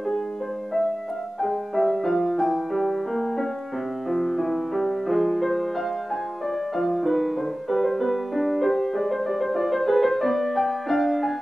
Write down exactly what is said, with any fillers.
(no speech)